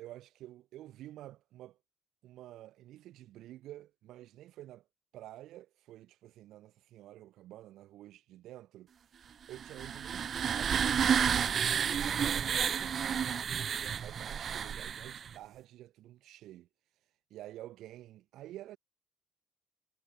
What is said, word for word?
Eu acho que eu, eu vi uma, uma, uma início de briga, mas nem foi na praia, foi tipo assim, na Nossa Senhora, Copacabana, nas ruas de dentro. Eu tinha ido num sábado, já tava cheio, já mais tarde, já tudo muito cheio. E aí alguém. Aí era